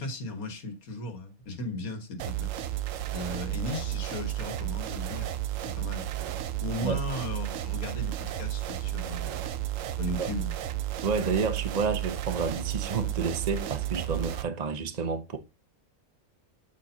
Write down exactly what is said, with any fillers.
fascinant. Moi, je suis toujours... Euh, j'aime bien ces trucs-là. Euh, et Nietzsche, je, je te recommande. C'est pas mal. Au moins, ouais. euh, regarder des podcasts sur, euh, sur YouTube. Ouais, d'ailleurs, je, voilà, je vais prendre la décision de te laisser parce que je dois me préparer justement pour